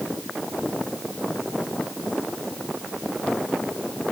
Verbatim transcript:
(no speech)